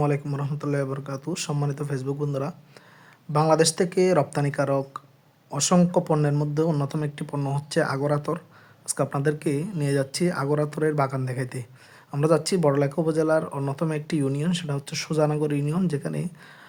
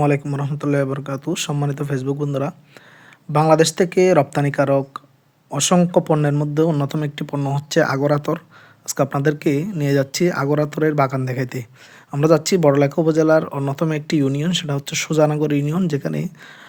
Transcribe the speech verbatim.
আসসালামু আলাইকুম রহমতুল্লাহি ওয়া বারাকাতুহু। সম্মানিত ফেসবুক বন্ধুরা, বাংলাদেশ থেকে রপ্তানিকারক অসংখ্য পণ্যের মধ্যে অন্যতম একটি পণ্য হচ্ছে আগর আতর। আজকে আপনাদেরকে নিয়ে যাচ্ছি আগর আতরের বাগান দেখাইতে। আমরা যাচ্ছি বড়লেখা উপজেলার অন্যতম একটি ইউনিয়ন, সেটা হচ্ছে সুজানগর ইউনিয়ন, যেখানে